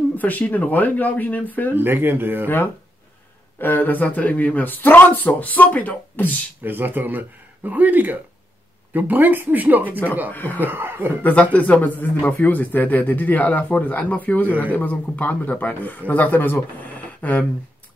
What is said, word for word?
verschiedenen Rollen, glaube ich, in dem Film. Legendär. Ja. Äh, da sagt er irgendwie immer, Stronzo, subito. Er sagt auch immer, Rüdiger, du bringst mich noch ins Grab. Da sagt er, das sind die Mafiosis. Der, der, der Didier Hallervorden ist ein Mafiosi ja, und hat ja. immer so einen Kumpan mit dabei. Ja, ja. Dann sagt er immer so, ähm,